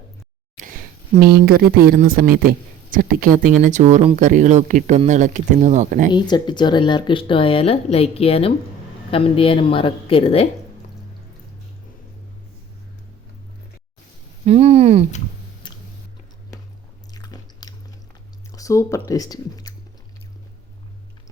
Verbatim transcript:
മീൻകറി തീരുന്ന സമയത്തെ ചട്ടിക്കകത്ത് ഇങ്ങനെ ചോറും കറികളും ഒക്കെ ഇട്ടൊന്ന് ഇളക്കി തിന്ന് നോക്കണേ. ഈ ചട്ടിച്ചോറ് എല്ലാവർക്കും ഇഷ്ടമായാൽ ലൈക്ക് ചെയ്യാനും കമൻറ്റ് ചെയ്യാനും മറക്കരുതേ. Super taste.